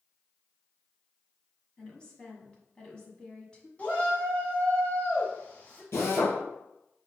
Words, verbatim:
And it was found that it was the very two